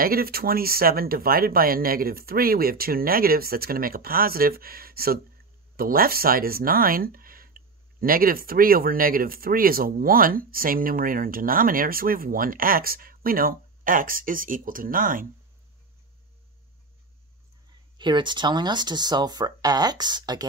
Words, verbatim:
negative twenty-seven divided by a negative three. We have two negatives. That's going to make a positive. So the left side is nine. Negative three over negative three is a one. Same numerator and denominator. So we have one x. We know x is equal to nine. Here it's telling us to solve for x. Again,